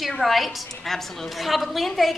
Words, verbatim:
To your right. Absolutely. Probably in Vegas.